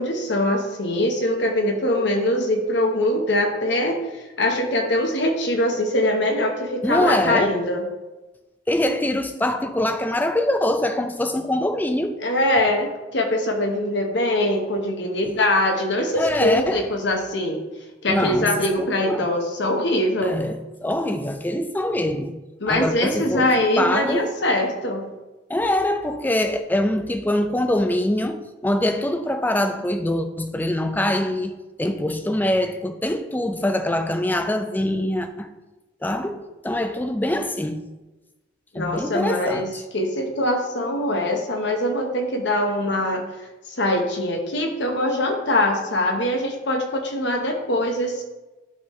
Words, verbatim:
condição, assim, se não quer vender, pelo menos ir para algum lugar, até, acho que até uns retiros, assim, seria melhor que ficar Não lá é? caindo. Tem retiros particular que é maravilhoso, é como se fosse um condomínio. É, que a pessoa vai viver bem, com dignidade, não esses É, públicos assim, que aqueles não, esses abrigos para idosos são horríveis. é horrível, aqueles são mesmo. Mas Agora, se esses for aí daria pago, certo. era porque é um tipo, é um condomínio onde é tudo preparado para o idoso, para ele não cair, tem posto médico, tem tudo, faz aquela caminhadazinha, sabe? Então é tudo bem assim. É bem Nossa, mas interessante. que situação é essa? Mas eu vou ter que dar uma saidinha aqui, porque eu vou jantar, sabe? E a gente pode continuar depois esse